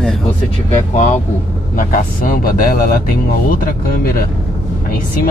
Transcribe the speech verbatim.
Se você tiver com algo na caçamba dela, ela tem uma outra câmera aí em cima